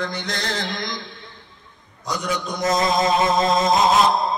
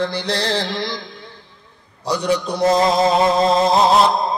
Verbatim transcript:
নিলেন হযরত উমর